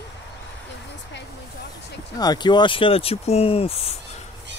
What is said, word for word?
Tem alguns pés de mandioca, achei que tinha... Ah, aqui eu acho que era tipo um...